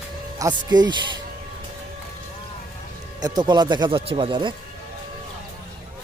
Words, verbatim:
আজকেই এত কলা দেখা যাচ্ছে বাজারে।